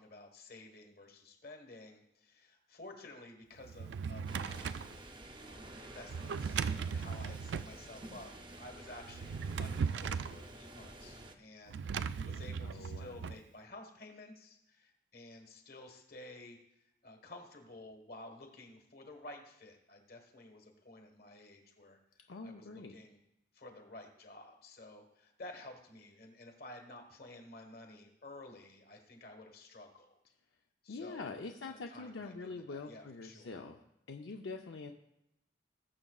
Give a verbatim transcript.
about saving versus spending. Fortunately, because of, of that's how I set myself up, I was actually months and was able to still make my house payments and still stay uh, comfortable while looking for the right fit. I definitely was a point at my age where oh, I was great. looking for the right job. So that helped me. And, and if I had not planned my money early, I think I would have struggled. Yeah, So it sounds that like kind you've of done made really it, well yeah, for for sure. yourself. And you've definitely